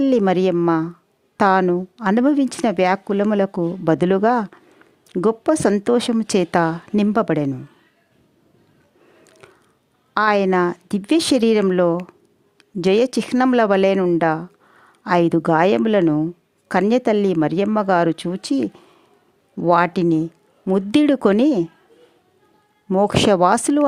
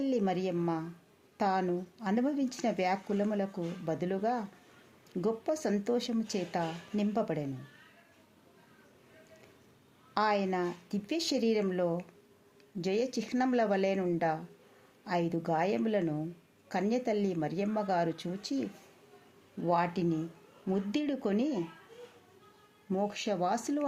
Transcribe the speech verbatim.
తల్లి మరియమ్మ తాను అనుభవించిన వ్యాకులములకు బదులుగా గొప్ప సంతోషము చేత నింపబడెను. ఆయన దివ్య శరీరంలో జయ చిహ్నముల వలె నుండా ఐదు గాయములను కన్యతల్లి మరియమ్మ గారు చూచి వాటిని ముద్దిడుకొని మోక్షవాసులు